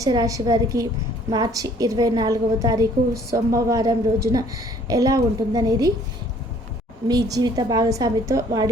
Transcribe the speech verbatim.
మేషరాశి వారికి మార్చి ఇరవై నాలుగవ తారీఖు సోమవారం రోజున ఎలా ఉంటుందనేది మీ జీవిత భాగస్వామితో వాడి